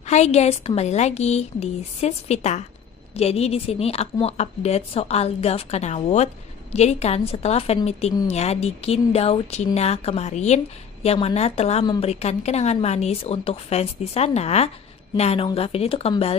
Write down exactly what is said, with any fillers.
Hai guys, kembali lagi di Sisvita. Jadi di sini aku mau update soal GovCanAwards. Jadi kan setelah fan meetingnya di Qingdao, Cina kemarin, yang mana telah memberikan kenangan manis untuk fans di sana. Nah, Nonggav ini tuh kembali